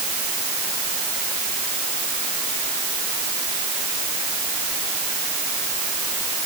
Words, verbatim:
(no speech)